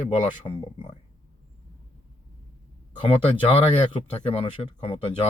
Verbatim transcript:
বলা সম্ভব নয়। ক্ষমতায় যাওয়ার আগে এক রূপ থাকে মানুষের, ক্ষমতায় যাওয়ার